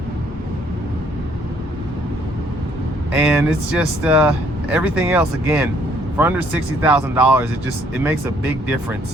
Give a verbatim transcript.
And it's just uh, everything else, again, for under sixty thousand dollars, it just, it makes a big difference